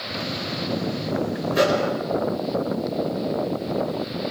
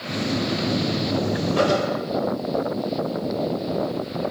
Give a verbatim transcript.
(no speech)